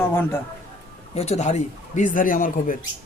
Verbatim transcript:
ঘন্টা এ হচ্ছে ধারি, বিষ ধারি আমার ক্ষোভের।